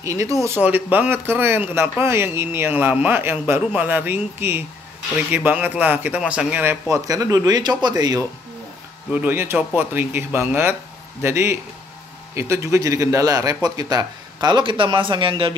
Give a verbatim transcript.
Ini tuh solid banget, keren. Kenapa yang ini yang lama, yang baru malah ringkih. Ringkih banget lah, kita masangnya repot. Karena dua-duanya copot ya, yuk. Dua-duanya copot, ringkih banget. Jadi itu juga jadi kendala, repot kita. Kalau kita masang yang nggak